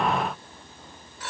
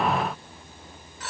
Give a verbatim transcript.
(no speech)